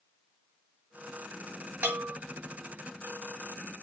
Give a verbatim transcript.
(no speech)